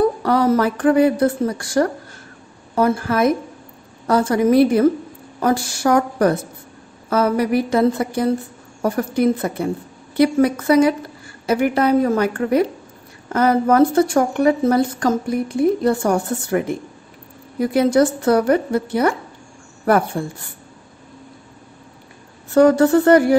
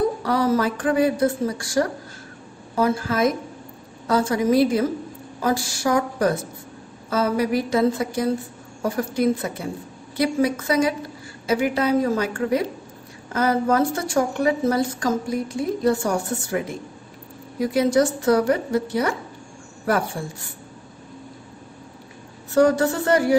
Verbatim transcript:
Uh, microwave this mixture on high, uh, sorry medium, on short bursts, uh, maybe ten seconds or fifteen seconds. Keep mixing it every time you microwave, and once the chocolate melts completely, your sauce is ready. You can just serve it with your waffles. So this is a real